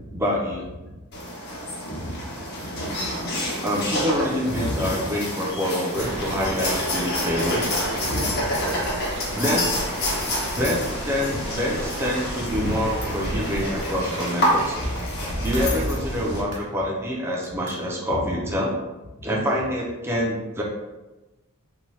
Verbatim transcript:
button. Um, she's already been uh, waiting for a phone over, so I have to be favorite. Next, best tend, best tend to be more coherent across methods. Do you ever consider water quality as much as coffee itself? I find it can